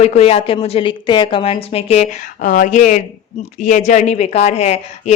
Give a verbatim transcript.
कोई कोई आके मुझे लिखते हैं कमेंट्स में कि ये ये जर्नी बेकार है, ये